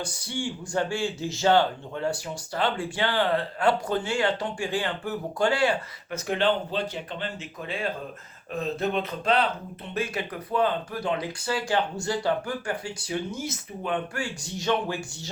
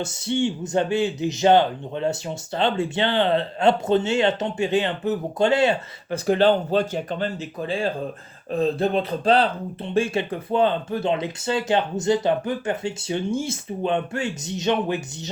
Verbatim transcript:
Si vous avez déjà une relation stable, eh bien, heu, apprenez à tempérer un peu vos colères. Parce que là, on voit qu'il y a quand même des colères, heu heu, de votre part. Vous tombez quelquefois un peu dans l'excès car vous êtes un peu perfectionniste ou un peu exigeant ou exigeante.